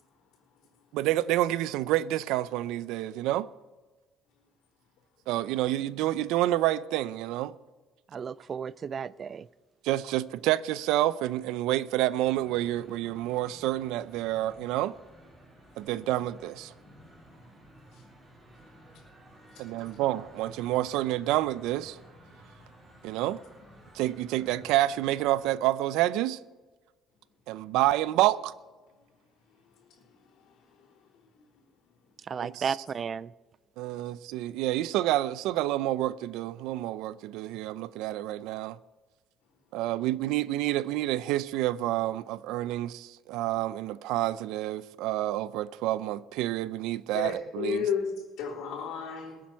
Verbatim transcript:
But they they're gonna give you some great discounts one of these days, you know. So you know you you're doing you're doing the right thing, you know. I look forward to that day. Just just protect yourself and, and wait for that moment where you're where you're more certain that they're you know that they're done with this. And then boom, once you're more certain they're done with this, you know, take you take that cash you're making off that off those hedges and buy in bulk. I like that plan. Uh, let's see. Yeah, you still got still got a little more work to do. A little more work to do here. I'm looking at it right now. Uh, we we need we need a, we need a history of um of earnings um in the positive uh over a twelve month period. We need that at least.